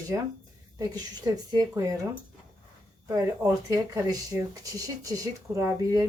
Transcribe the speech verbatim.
koyacağım. Belki şu tepsiye koyarım. Böyle ortaya karışık çeşit çeşit kurabiyeler